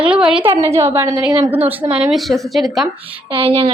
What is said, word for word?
ഞങ്ങൾ വഴി തരുന്ന ജോബാണെന്നുണ്ടെങ്കിൽ നമുക്ക് നൂറ് ശതമാനം വിശ്വസിച്ചെടുക്കാം. ഞങ്ങൾ